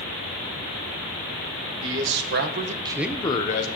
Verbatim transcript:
Is Scrapper the Kingbird as